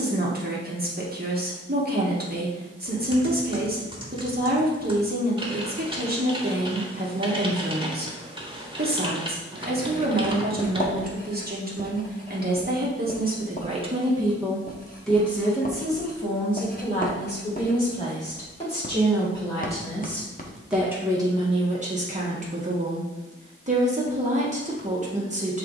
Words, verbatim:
is not very conspicuous, nor can it be, since in this case the desire of pleasing and the expectation of gain have no influence. Besides, as we remain but a moment with this gentleman, and as they have business with a great many people, the observances and forms of politeness will be misplaced. It's general politeness, that ready money which is current with all. There is a polite deportment suited